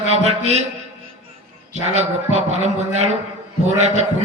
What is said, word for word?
కాబట్టి చాలా గొప్ప ఫలం పొందాడు. పూర్వత